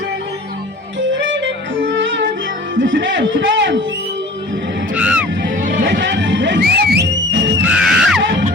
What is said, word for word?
Sit down!